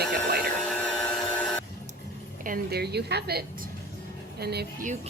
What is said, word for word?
make it lighter. And there you have it. And if you